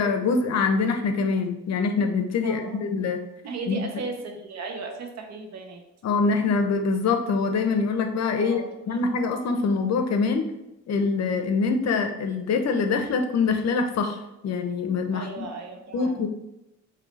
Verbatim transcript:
جزء عندنا احنا كمان، يعني احنا بنبتدي اه، قبل ال... هي دي اساس ال... ايوه، اساس تحليل البيانات. اه ان احنا ب- بالظبط، هو دايما يقول لك بقى ايه اه. اهم حاجه اصلا في الموضوع كمان، ال- ان انت الداتا اللي داخله تكون داخله لك صح، يعني ما ما ايوه ايوه فعلا.